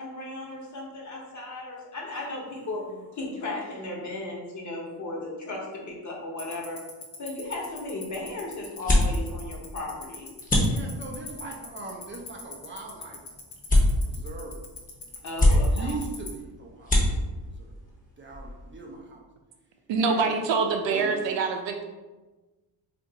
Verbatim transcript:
around or something outside, or I, I know people keep trash in their bins, you know, for the trucks to pick up or whatever. But you have so many bears that's always on your property. Yeah, so there's like um, there's like a wildlife reserve. Oh, okay. It used to be a wildlife reserve down near my house. Nobody told the bears they got a big.